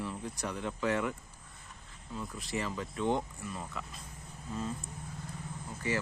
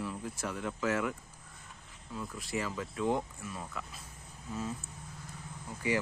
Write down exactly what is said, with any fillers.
നമുക്ക് ചതുരപ്പയർ നമുക്ക് കൃഷി ചെയ്യാൻ പറ്റുമോ എന്ന് നോക്കാം. ഓക്കെ.